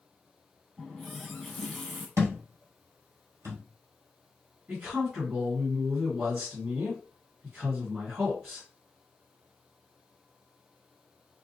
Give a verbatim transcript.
A comfortable move it was to me because of my hopes.